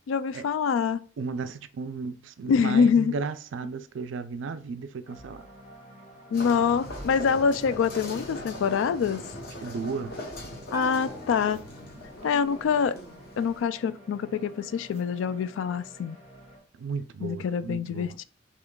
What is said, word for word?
Já ouvi É falar. uma das, tipo, mais engraçadas que eu já vi na vida e foi cancelada. Não, mas ela chegou a ter muitas temporadas? Acho que duas. Ah, tá. É, eu nunca, eu nunca acho que eu nunca peguei pra assistir, mas eu já ouvi falar assim. Muito Dizem boa, que era bem muito boa. divertido.